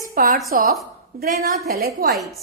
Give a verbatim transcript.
parts of granothallic whites.